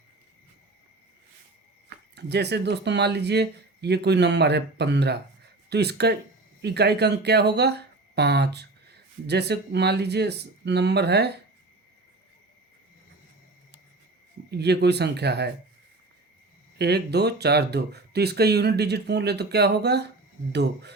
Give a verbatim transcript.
जैसे दोस्तों मान लीजिए ये कोई नंबर है पंद्रह, तो इसका इकाई का अंक क्या होगा, पाँच। जैसे मान लीजिए नंबर है, ये कोई संख्या है एक दो चार दो, तो इसका यूनिट डिजिट पूर्ण ले तो क्या होगा, दो।